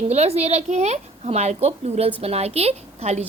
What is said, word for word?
singulars दे रखे हैं, हमारे को प्लूरल्स बना के खाली